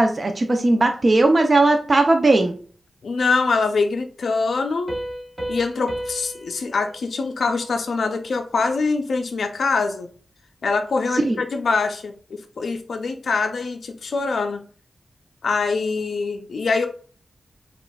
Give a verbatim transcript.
É tipo assim, bateu, mas ela tava bem. Não, ela veio gritando e entrou. se- Aqui tinha um carro estacionado aqui, ó, quase em frente à minha casa. Ela correu ali pra Sim. debaixo e ficou, e ficou deitada e, tipo, chorando. Aí, e aí